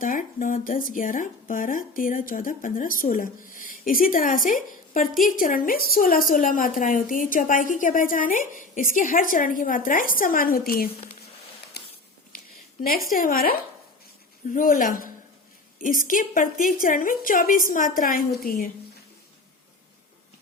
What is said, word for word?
आठ नौ दस ग्यारह बारह तेरह चौदह पंद्रह सोलह। इसी तरह से प्रत्येक चरण में सोलह सोलह मात्राएं होती हैं। चौपाई की क्या पहचान है? इसके हर चरण की मात्राएं समान होती हैं। नेक्स्ट है हमारा रोला। इसके प्रत्येक चरण में चौबीस मात्राएं होती हैं।